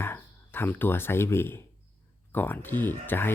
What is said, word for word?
ทำตัวไซด์เวย์ก่อนที่จะให้